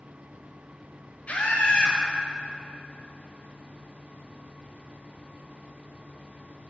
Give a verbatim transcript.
(no speech)